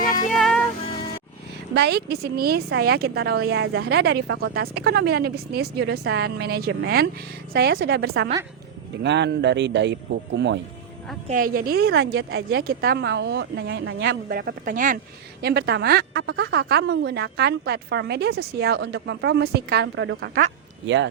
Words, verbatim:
Ya. Baik, di sini saya Kinta Raulia Zahra dari Fakultas Ekonomi dan Bisnis jurusan Manajemen. Saya sudah bersama dengan dari Daipu Kumoy. Oke, jadi lanjut aja, kita mau nanya-nanya beberapa pertanyaan. Yang pertama, apakah kakak menggunakan platform media sosial untuk mempromosikan produk kakak? Ya,